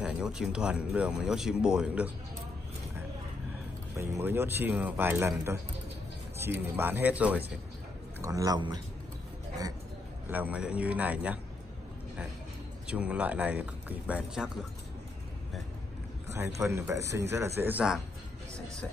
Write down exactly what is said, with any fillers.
Nhốt chim thuần cũng được, mà nhốt chim bồi cũng được. Mình mới nhốt chim vài lần thôi. Chim thì bán hết rồi. Còn lồng này. Đây, lồng nó sẽ như thế này nhá. Đây, chung cái loại này thì cực kỳ bền chắc rồi. Đây, khai phân vệ sinh rất là dễ dàng, sạch sẽ.